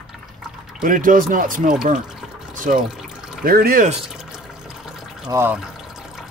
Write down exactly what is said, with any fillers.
but it does not smell burnt. So there it is. Uh,